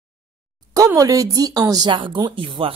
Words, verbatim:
Comme on le dit en jargon ivoirien.